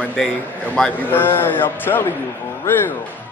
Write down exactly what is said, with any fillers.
One day, it might be worth it. Hey, I'm telling you, for real.